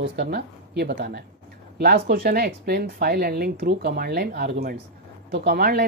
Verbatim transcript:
Use करना ये बताना है। लास्ट क्वेश्चन है explain file handling through command line arguments. तो कमांड लाइन